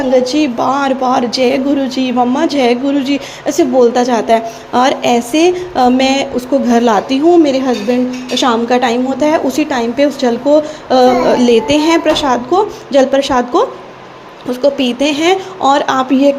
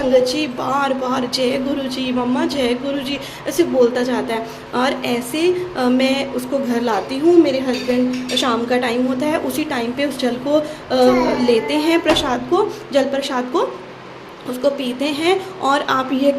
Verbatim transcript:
संगत जी बार बार जय गुरु जी मम्मा जय गुरु जी ऐसे बोलता जाता है। और ऐसे आ, मैं उसको घर लाती हूँ। मेरे हस्बैंड शाम का टाइम होता है, उसी टाइम पे उस जल को आ, लेते हैं, प्रसाद को, जल प्रसाद को उसको पीते हैं। और आप ये